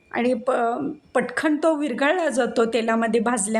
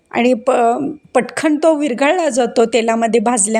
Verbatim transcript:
आणि प पटकन तो विरघळला जातो तेलामध्ये भाजल्या